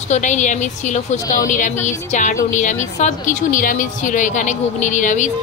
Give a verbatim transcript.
সমস্তটাই নিরামিষ ছিল, ফুচকাও নিরামিষ, চাটও নিরামিষ, সব কিছু নিরামিষ ছিল এখানে, ঘুগনি নিরামিষ।